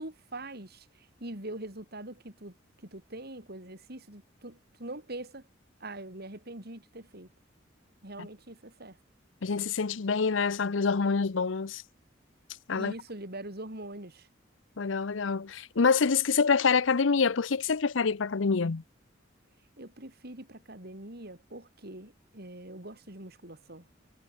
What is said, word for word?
tu faz e vê o resultado que tu, que tu tem com o exercício, tu, tu não pensa, ah, eu me arrependi de ter feito. Realmente isso é certo. A gente se sente bem, né? São aqueles hormônios bons. Ah, legal, Isso libera os hormônios. legal, legal. Mas você disse que você prefere academia. Por que que você prefere ir pra academia? Eu prefiro ir para academia porque é, eu gosto de musculação.